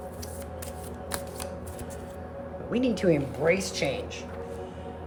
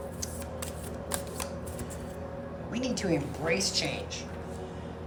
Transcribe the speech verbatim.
We need to embrace change.